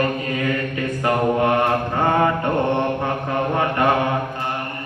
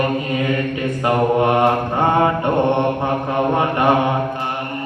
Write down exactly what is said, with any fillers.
อิติสวากขาโตภควตา